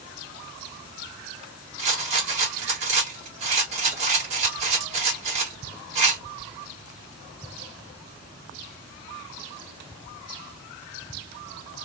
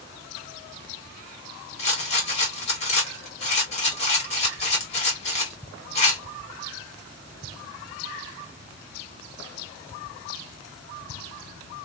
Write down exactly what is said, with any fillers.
(no speech)